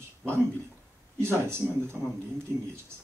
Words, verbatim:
Var mı bilen? İzah etsin, ben de tamam diyeyim, dinleyeceğiz.